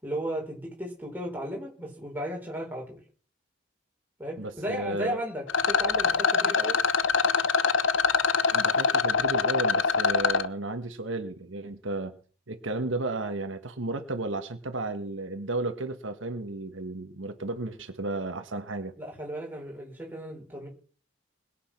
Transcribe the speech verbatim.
اللي هو تديك تيست وكده وتعلمك بس وبعدين تشغلك على طول. فاهم؟ بس زي زي آه، عندك انت عندك دخلت تدريب اول. دخلت تدريب الأول. بس آه، أنا عندي سؤال. يعني أنت الكلام ده بقى يعني هتاخد مرتب ولا عشان تبع ال- الدولة وكده؟ ففاهم ال- المرتبات مش هتبقى أحسن حاجة. لا خلي بالك، انا الشركه اللي انا